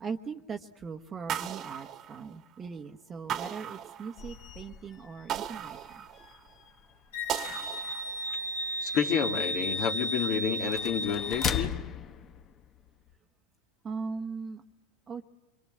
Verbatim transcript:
I think that's true for any art form, really. So whether it's music, painting, or even writing. Speaking of writing, have you been reading anything good lately? Um, oh,